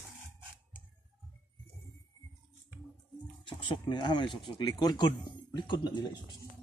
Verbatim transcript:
Suksuk ni, ah may suksuk likod. Likod, likod na nila suksuk.